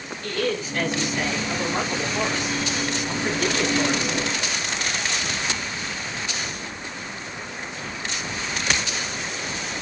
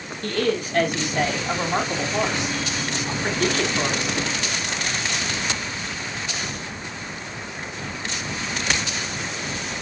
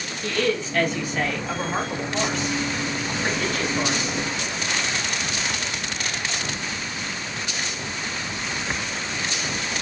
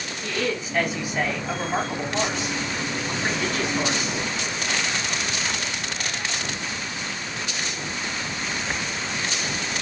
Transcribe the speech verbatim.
He is, as you say, a remarkable horse. A pretty gifted horse.